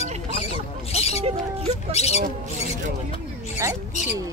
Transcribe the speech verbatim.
옳지.